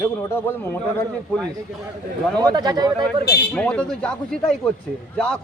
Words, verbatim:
দেখুন ওটা বল মমতা ব্যানার্জির পুলিশ, জনগণ মমতা তো যা খুশি তাই করছে, যা